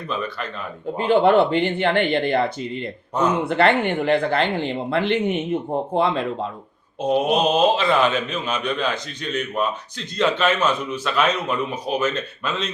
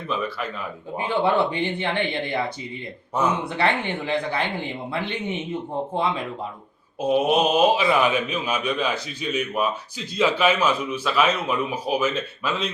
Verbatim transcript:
မှာပဲခိုင်းတာလေပြီးတော့ဘာလို့ဘေးရင်ဆရာနဲ့ရတရားခြေသေးတယ်စကိုင်းငလင်ဆိုလဲစကိုင်းငလင်ပေါ့မန္တလေးငလင်ကြီးကိုခေါ်ခေါ်ရမယ်လို့ပါလို့ဩအဲ့ဒါလေမြို့ငါပြောပြရှင်းရှင်းလေးကွာစစ်ကြီးကကိုင်းမှာဆိုလို့စကိုင်းလုံးငါတို့မခေါ်ပဲနဲ့မန္တလေး